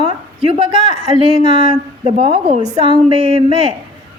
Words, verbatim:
ယူပက အလင်းကသဘောကိုစောင်းပေမဲ့